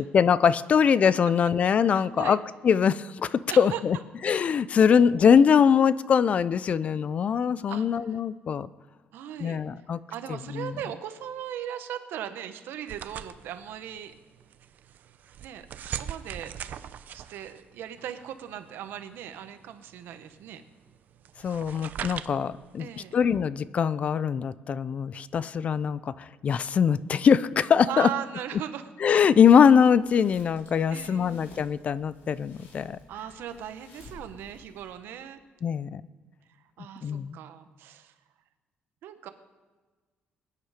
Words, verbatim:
で、なんか一人でそんなね、なんかアはい。クティブなことをね、する全然思いつかないんですよね。なそあ、んななんか、ね、はい。アクあ、でティブもそれはね、お子さんはいらっしゃったらね、一人でどうのってあんまりね、そこまでしてやりたいことなんてあまりね、あれかもしれないですね。そう、もうなんか、ええ。一人の時間があるんだったら、もうひたすらなんか休むっていうか、ああ、なるほど。今のうちになんかえ休まなえ。きゃみたいになってるので。ああ、それは大変ですもんね、日頃ね。ねえ。ああ、うん。そっか。なんか